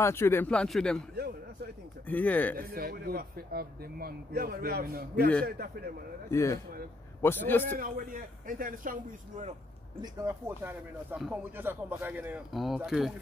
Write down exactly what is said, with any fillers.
Plant through them, plant through them. Yeah, that's what I think, sir. Yeah. It's like good to have the man yeah, man, we have, them, we have yeah. shelter for them, man. That's yeah. But so just when, when you enter the strong breeze, you know, lick the report on them, you know, so come, we just come back again, you know. Okay. So